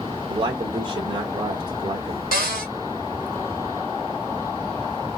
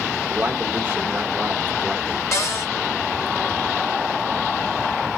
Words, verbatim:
Black and Lucian, not black, black and